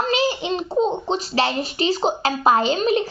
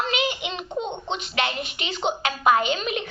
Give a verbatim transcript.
हमने इनको कुछ डायनेस्टीज को एम्पायर में लिखा